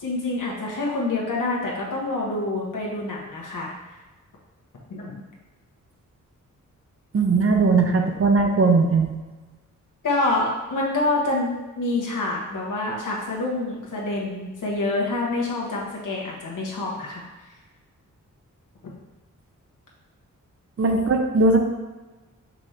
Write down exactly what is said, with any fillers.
จริงๆอาจจะแค่คนเดียวก็ได้แต่ก็ต้องรอดูไปดูหนังอะค่ะอืมน่าดูนะคะแต่ก็น่ากลัวเหมือนกันก็มันก็จะมีฉากแบบว่าฉากสะดุ้งสะเด็นซะเยอะถ้าไม่ชอบจัมป์สแกร์อาจจะไม่ชอบนะคะมันก็ดู